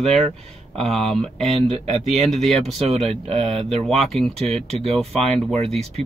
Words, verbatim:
there. Um, and at the end of the episode, uh, uh, they're walking to, to go find where these people